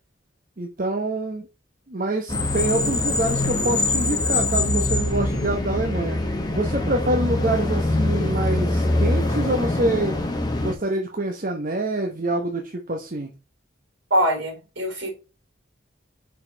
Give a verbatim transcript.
Então, mas tem outros lugares que eu posso te indicar, caso você não goste de, da Alemanha. Você prefere lugares assim mais quentes ou você gostaria de conhecer a neve, algo do tipo assim? Olha, eu fico